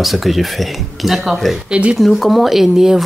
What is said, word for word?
ce que je fais. D'accord. Et dites-nous, comment est né